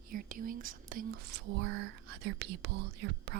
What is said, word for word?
you're doing something for other people. You're probably